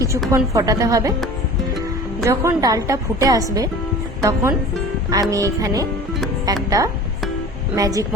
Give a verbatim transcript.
কিছুক্ষণ ফোটাতে হবে। যখন ডালটা ফুটে আসবে তখন আমি এখানে একটা ম্যাজিক